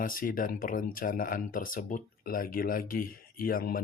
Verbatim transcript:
dan perencanaan tersebut lagi-lagi yang